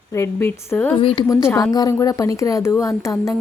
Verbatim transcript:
red bits వీటి ముందు బంగారం కూడా పనికిరాదు, అంత అందంగా